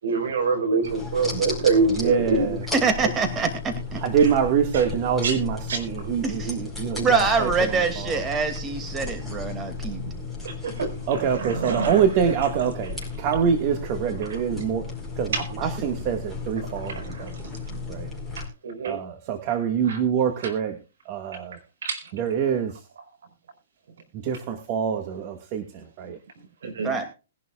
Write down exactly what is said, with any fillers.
Yeah, we on Revelation twelve. That's crazy. Yeah. I did my research and I was reading my singing. He, he, he, you know, bro, I read that shit as he said it, bro, and I peeped. Okay, okay. So the only thing, okay, okay. Kyrie is correct. There is more because my, my thing says there's three falls in the right? Mm-hmm. Uh, so Kyrie, you you were correct. Uh, there is different falls of, of Satan, right? Mm-hmm. Right.